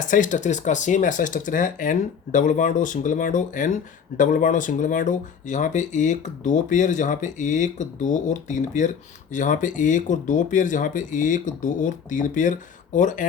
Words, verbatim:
सही स्ट्रक्चर इसका सेम ऐसा स्ट्रक्चर है, एन डबल बॉन्ड हो सिंगल बॉन्ड हो, एन डबल बॉन्ड हो सिंगल बॉन्ड हो, यहाँ पे एक दो पेयर, यहाँ पे एक दो और तीन पेयर, यहाँ पे एक और दो पेयर, यहाँ पे एक दो और तीन पेयर, और